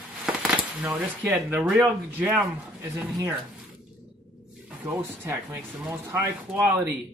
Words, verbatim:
No, just kidding. The real gem is in here. Ghost Tech makes the most high quality